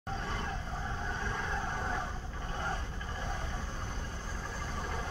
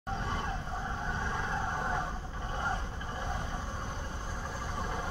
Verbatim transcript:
(no speech)